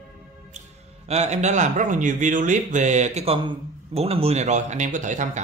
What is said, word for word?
À, em đã làm rất là nhiều video clip về cái con bốn năm mươi này rồi, anh em có thể tham khảo